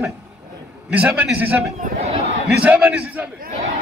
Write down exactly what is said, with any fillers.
Niseme nisiseme? Niseme nisiseme?